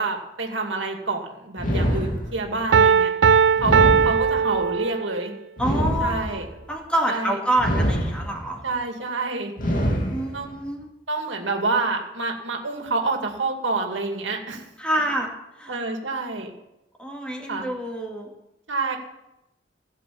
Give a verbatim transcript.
ไปทำอะไรก่อนแบบอย่างอื่นเคลียร์บ้านอะไรเงี้ยเขาเขาก็จะเห่าเรียกเลยอ๋อใช่ต้องกอดใช่เขาก่อนอะไรอย่างเงี้ยเหรอใช่อืๆต้องมต้องเหมือนแบบว่ามามาอุ้มเขาออกจากคอกก่อนอะไรอย่างเงี้ยค่ะเออใช่โอ๊ยเอ็นค่ะดูใช่